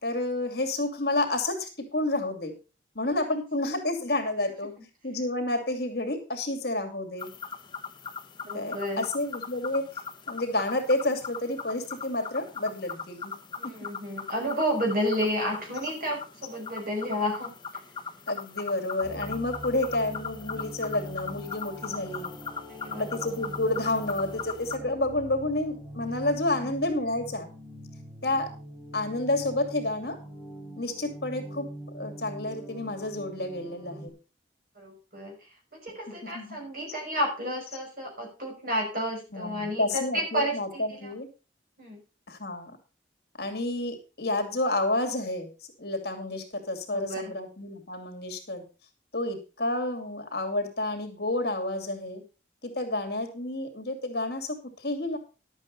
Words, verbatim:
तर अ, हे सुख मला असंच टिकून राहू दे. म्हणून आपण पुन्हा तेच गाणं गातो, की जीवनात ही घडी अशीच राहू दे. तर बरं. असे वेगवेगळे म्हणजे गाणं तेच असलं तरी परिस्थिती मात्र बदलत गेली. हं, हं. अनुभव बदलले, आठवणी त्यासोबत बदलल्या. अगदी बरोबर आणि मग पुढे काय मग मुलीचं लग्न, मुलगी मोठी झाली. अरे मग वाह! तिचं दूर-दूर धावणं, तिचं ते सगळं बघून-बघूनही मनाला जो आनंद मिळायचा, त्या आनंदासोबत हे गाणं निश्चितपणे खूप अ, चांगल्या रीतीने माझं जोडलं गेलेलं आहे. बरोबर. म्हणजे कसं ना, संगीत आणि आपलं असं असं अतूट नातं असतं हां, आणि कसं प्रत्येक अतूट नातं परिस्थितीला आहे हं. हां. आणि यात जो आवाज आहे लता मंगेशकरचा, बरोबर. स्वरसम्राज्ञी लता मंगेशकर, तो इतका आवडता आणि गोड आवाज आहे, की त्या गाण्यानी म्हणजे ते गाणं असं कुठेही